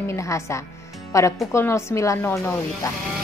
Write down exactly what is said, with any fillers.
Minahasa pada pukul nol sembilan nol nol W I B